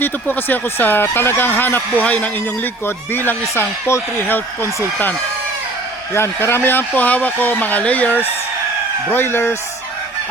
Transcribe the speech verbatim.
Dito po kasi ako sa talagang hanap buhay ng inyong lingkod bilang isang poultry health consultant. Yan, karamihan po hawak ko mga layers, broilers,